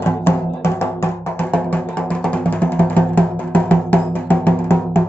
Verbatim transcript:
(no speech)